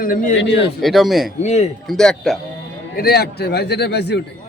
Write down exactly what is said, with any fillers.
এটাও মেয়ে, কিন্তু একটা এটা একটা ভাই, যেটা বেশি ওটাই।